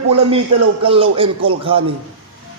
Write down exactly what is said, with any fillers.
Pula mi telaw kalaw en kol khani